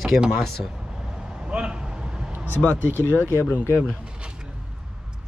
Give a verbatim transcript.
Isso aqui é massa. Bora. Se bater aqui ele já quebra, não quebra?